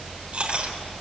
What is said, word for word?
(no speech)